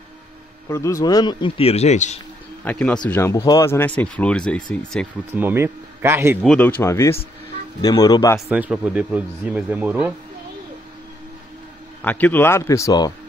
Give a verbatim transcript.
Produz o ano inteiro, gente. Aqui nosso jambo rosa, né? Sem flores e sem, sem frutos no momento. Carregou da última vez. Demorou bastante para poder produzir, mas demorou. Aqui do lado, pessoal,